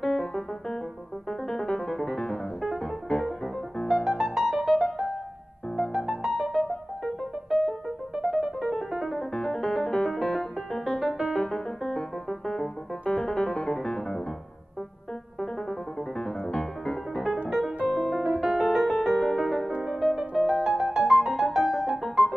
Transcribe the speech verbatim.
(no speech)